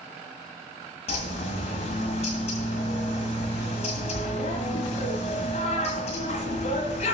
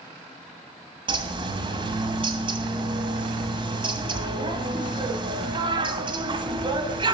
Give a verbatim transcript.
(no speech)